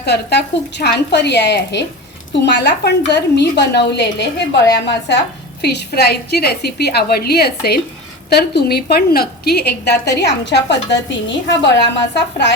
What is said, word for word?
करता खूप छान पर्याय आहे। तुम्हाला पण जर मी बनवलेले हे बळ्या मासा फिश फ्रायची रेसिपी आवडली असेल तर तुम्ही पण नक्की एकदा तरी आमच्या पद्धतीने हा बळा मासा फ्राय